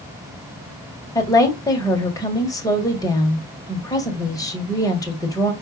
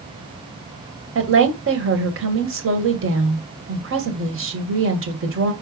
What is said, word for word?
At length they heard her coming slowly down, and presently she re-entered the drawing room.